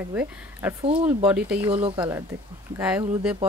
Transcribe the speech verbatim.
থাকবে আর ফুল বডিটা yellow colour. দেখো গায়ে হলুদে